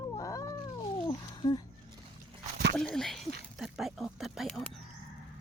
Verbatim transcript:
ว้าวไปเลยตัดไปออกตัดไปออก